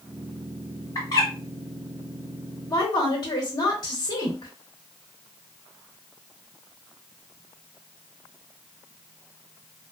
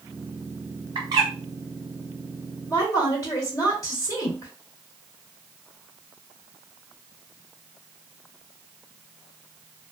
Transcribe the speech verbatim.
My monitor is not to sync.